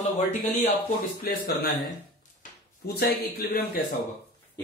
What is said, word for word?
मतलब वर्टिकली आपको डिस्प्लेस करना है। पूछा है कि इक्विलिब्रियम कैसा होगा।